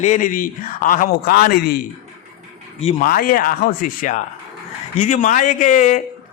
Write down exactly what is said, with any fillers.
లేనిది, అహము కానిది. ఈ మాయే అహం శిష్య. ఇది మాయకే